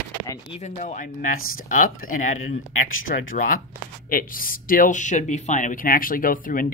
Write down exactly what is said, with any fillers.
And even though I messed up and added an extra drop, it still should be fine. And we can actually go through and